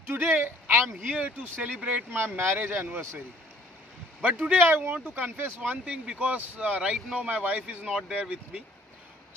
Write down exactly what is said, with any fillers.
Today I am here to celebrate my marriage anniversary. But today I want to confess one thing, because uh, right now my wife is not there with me.